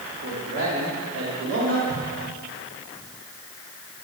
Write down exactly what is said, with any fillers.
for the dragon at Kelowna.